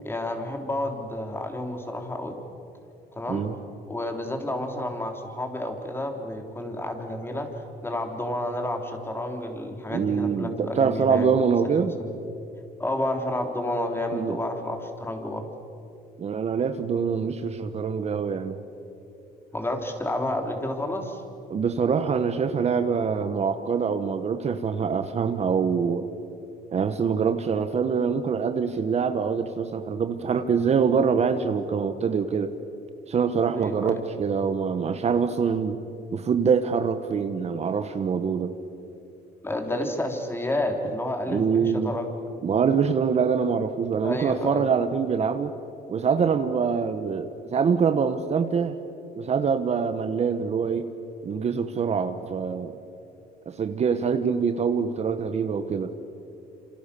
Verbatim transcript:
يعني أنا بحب أقعد عليهم بصراحة أوي. تمام. مم. وبالذات لو مثلا مع صحابي أو كده بيكون القعدة جميلة، نلعب دومنة، نلعب شطرنج، الحاجات دي كده مم. كلها انت بتبقى بتعرف جميلة تلعب يعني دومنة بالذات وكده؟ مثلا. اه بعرف ألعب دومنة جامد مم. وبعرف ألعب شطرنج برضه. انا ليا في الدومنة مش في الشطرنج أوي يعني. ما جربتش تلعبها قبل كده خالص؟ بصراحة أنا شايفها لعبة معقدة، أو ما جربتش أفهمها أفهمها أو يعني مثلا ما جربتش. أنا فاهم إن أنا ممكن أدرس اللعبة أو أدرس مثلا حركات بتتحرك إزاي وأجرب عادي عشان أبقى مبتدئ وكده. بس أنا بصراحة ما أيوه جربتش أيوه. كده، أو ما مش عارف أصلا المفروض ده يتحرك فين. أنا ما أعرفش الموضوع ده. ده لسه أساسيات اللي هو ألف ب مم. شطرنج. ما عارف مش ده، لا ده أنا ما أعرفوش بقى. أنا ممكن أيوه أتفرج على أيوه. اتنين بيلعبوا، وساعات أنا ببقى ساعات ممكن أبقى مستمتع، وساعات أبقى ملان اللي هو إيه، ينجزوا بسرعة. ف أصل الج- ساعات الجيم بيطول بطريقة غريبة وكده.